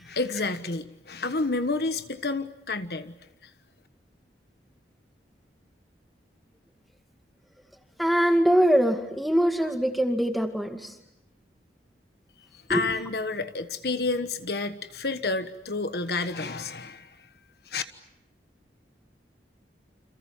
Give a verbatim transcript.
Exactly. Our memories become content. And our uh, emotions become data points. And our experience get filtered through algorithms.